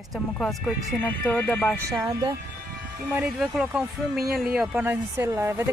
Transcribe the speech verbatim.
Estamos com as cortinas todas baixadas. E o marido vai colocar um filminho ali, ó, pra nós no celular. Vai ter